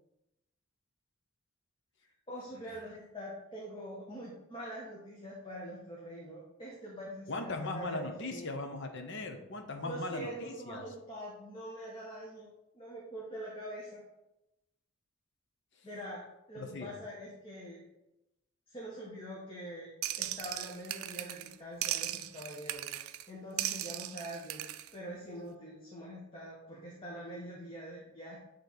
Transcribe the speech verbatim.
Posiblemente ahorita tengo muy malas noticias para nuestro reino. Este país ¿Cuántas más malas noticias vamos a tener? ¿Cuántas más malas noticias? No me haga daño, no me corte la cabeza. Verá, lo que pasa es que se nos olvidó que estaba la mediodía de distancia de los caballeros. Entonces enviamos a alguien, pero es inútil, su majestad, porque están a mediodía del viaje.